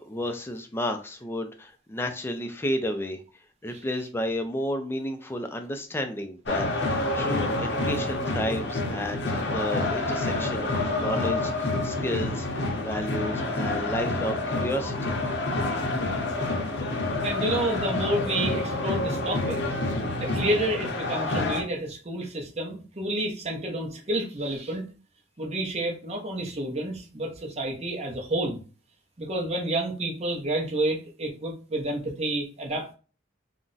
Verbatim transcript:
versus marks would naturally fade away, replaced by a more meaningful understanding that true education thrives at the intersection of knowledge, skills, values, and lifelong curiosity. And you know, the more we explore this topic, the clearer it becomes to me that a school system truly centered on skill development would reshape not only students but society as a whole. Because when young people graduate equipped with empathy, adaptability,